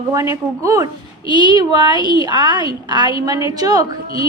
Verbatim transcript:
মানে কুকুর। E Y E I, I মানে চোখ, ই